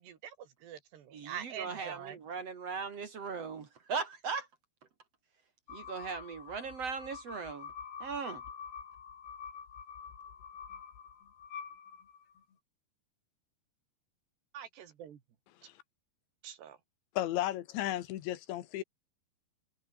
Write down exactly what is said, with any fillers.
you. That was good to me. You're going to have me running around this room. You're going to have me running around this room. Mm. Mike has been so. A lot of times we just don't feel